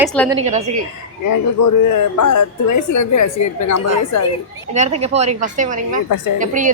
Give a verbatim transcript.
வயசுலேருந்து நீங்கள் ரசிகை? எங்களுக்கு ஒரு பத்து வயசுலேருந்து ரசிகை இருப்பேங்க. ஐம்பது வயசு ஆகுது. இந்த இடத்துக்கு எப்போ வரீங்க? ஃபஸ்ட் டைம் வரீங்களா? First time. எப்படி